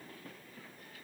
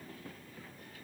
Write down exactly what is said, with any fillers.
(no speech)